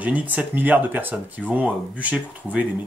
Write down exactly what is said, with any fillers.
J'ai ni de sept milliards de personnes qui vont bûcher pour trouver des